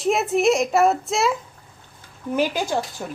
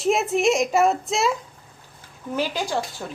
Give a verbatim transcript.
শিয়েছি এটা হচ্ছে মেটে চচ্চড়ি।